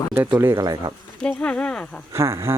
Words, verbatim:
ได้ตัวเลขอะไรครับเลขห้าห้าค่ะห้าห้า